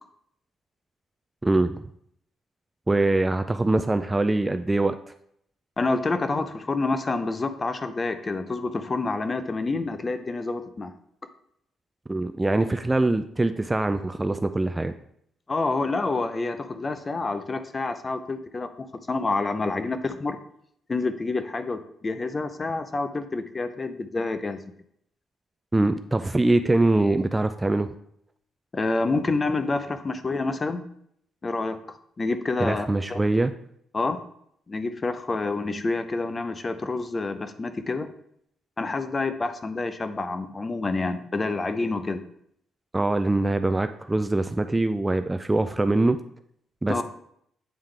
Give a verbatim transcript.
امم وهتاخد مثلا حوالي قد ايه وقت؟ انا قلت لك هتاخد في الفرن مثلا بالظبط عشر دقايق كده، تظبط الفرن على مية وتمانين هتلاقي الدنيا ظبطت معاك. مم. يعني في خلال تلت ساعة نكون خلصنا كل حاجة. اه هو لا هو هي هتاخد لها ساعة، قلت لك ساعة ساعة وتلت كده تكون خلصانة، مع لما العجينة تخمر تنزل تجيب الحاجة وتجهزها، ساعة ساعة وتلت بكتير هتلاقي البيتزا جاهزة كده. مم. طب في ايه تاني بتعرف تعمله؟ آه ممكن نعمل بقى فراخ مشوية مثلا، ايه رأيك؟ نجيب كده. فراخ مشوية. اه نجيب فراخ ونشويها كده ونعمل شوية رز بسمتي كده. انا حاسس ده هيبقى احسن، ده يشبع عم- عموما يعني بدل العجين وكده. اه، لان هيبقى معاك رز بسمتي وهيبقى في وفرة منه. بس اه